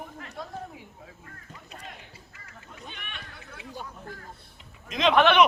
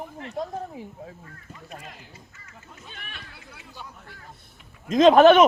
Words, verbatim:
민우야 받아줘.